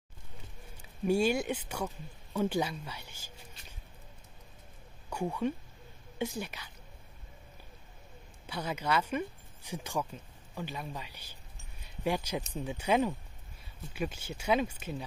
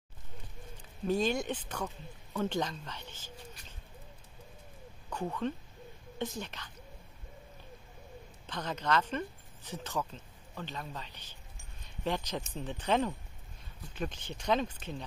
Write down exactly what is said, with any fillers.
Mehl ist trocken und langweilig. Kuchen ist lecker. Paragraphen sind trocken und langweilig. Wertschätzende Trennung und glückliche Trennungskinder